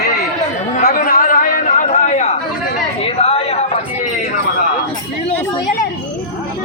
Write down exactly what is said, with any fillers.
రఘునాథాయ నాథాయ సీతాయ పతియే నమః.